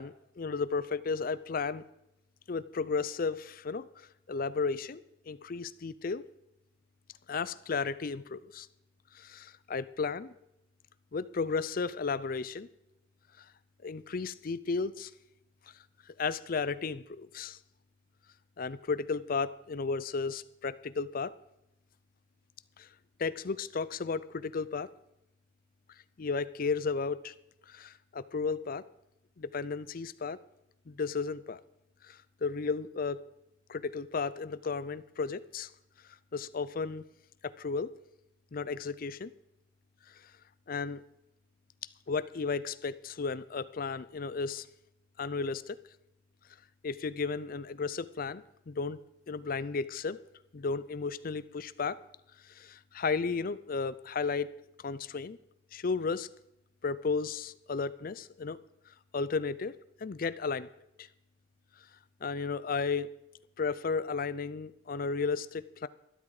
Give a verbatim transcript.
You know, the perfect is I plan with progressive, you know, elaboration, increase detail as clarity improves. I plan with progressive elaboration, increase details as clarity improves. And critical path, you know, versus practical path. Textbooks talks about critical path. E Y cares about approval path, dependencies path, decision path. The real uh, critical path in the government projects is often approval, not execution. And what E Y expects when a plan, you know, is unrealistic. If you're given an aggressive plan, don't, you know, blindly accept. Don't emotionally push back. Highly, you know, uh, highlight constraint. Show risk. Propose alertness. You know, alternative and get alignment. And you know, I prefer aligning on a realistic plan